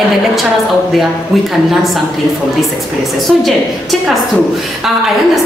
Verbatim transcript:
and the lecturers out there, we can learn something from these experiences. So Jen, take us through. Uh, I understand